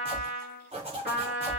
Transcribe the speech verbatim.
(no speech)